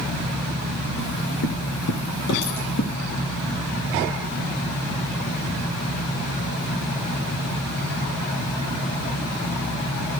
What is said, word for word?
(no speech)